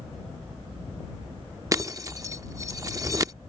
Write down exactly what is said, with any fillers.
(no speech)